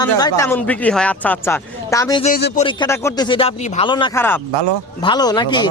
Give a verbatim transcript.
ভাই তেমন বিক্রি হয়। আচ্ছা আচ্ছা, তা আমি যে যে পরীক্ষাটা করতেছি এটা আপনি ভালো না খারাপ? ভালো। ভালো নাকি?